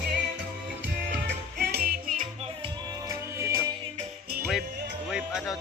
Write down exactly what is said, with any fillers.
Dito. Wave, wave ano